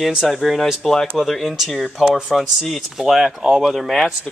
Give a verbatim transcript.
Inside, very nice black leather interior, power front seats, black all-weather mats. The